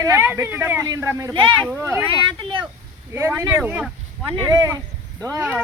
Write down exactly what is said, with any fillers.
బెట్టు డబ్బులు ఏంద్రా మీరు?